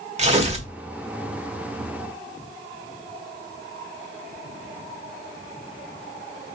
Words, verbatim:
(no speech)